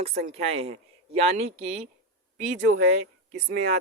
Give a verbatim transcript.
संख्याएं हैं, यानी कि p जो है किस में आती